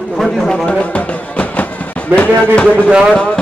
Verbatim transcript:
ਮੇਲਿਆਂ ਦੀ ਜਿੰਦ ਜਾਨ